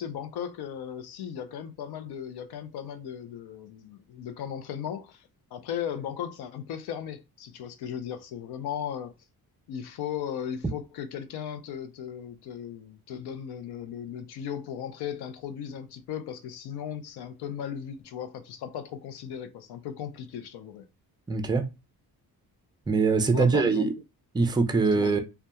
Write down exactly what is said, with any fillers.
C'est Bangkok, euh, si, il y a quand même pas mal de, il y a quand même pas mal de, de, de camps d'entraînement. Après, euh, Bangkok, c'est un peu fermé, si tu vois ce que je veux dire. C'est vraiment, euh, il faut, euh, il faut que quelqu'un te, te, te, te donne le, le- le tuyau pour rentrer, t'introduise un petit peu, parce que sinon, c'est un peu mal vu, tu vois. Enfin, tu seras pas trop considéré, quoi. C'est un peu compliqué, je t'avouerai. Ok. Mais euh, Moi, par c'est-à-dire, exemple, il, il faut dis-moi. que